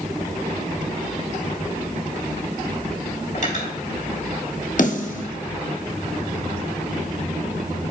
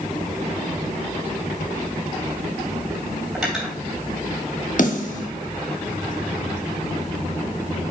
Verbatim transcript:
(no speech)